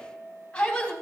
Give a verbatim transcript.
I was